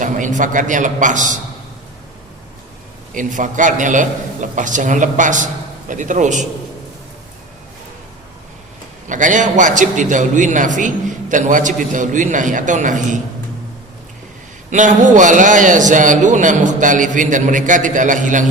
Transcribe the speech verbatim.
sama infakatnya lepas, infakatnya le, lepas, jangan lepas, berarti terus. Makanya wajib didahului nafi dan wajib didahului nahi atau nahi. Nahu wala yazaluna mukhtalifin, dan mereka tidaklah hilang